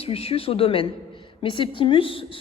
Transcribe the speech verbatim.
mus au domaine. Mais ces petits mus